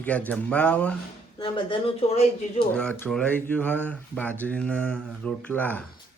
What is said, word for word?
ક્યાં જમવા આવે ના બધાનું ચોળાઈ ગયું જો ચોળાઈ ગયું હા બાજરીના રોટલા